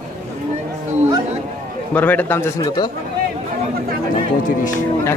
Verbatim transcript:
বড় ভাইটার দাম চাচ্ছেন কত? পঁয়ত্রিশ।